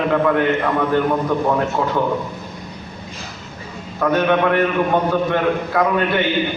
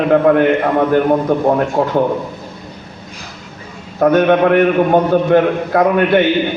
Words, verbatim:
ব্যাপারে আমাদের মন্তব্য অনেক কঠোর। তাদের ব্যাপারে এরকম মন্তব্যের কারণ এটাই